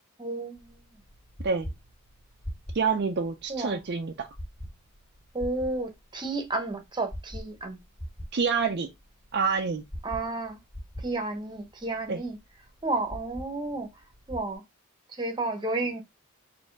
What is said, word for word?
오. 네. 디안이도 추천을 우와. 드립니다. 오, 디안 맞죠? 디안. 디아니. 아니. 아, 디아니, 네. 디아니. 우와, 어, 우와. 제가 여행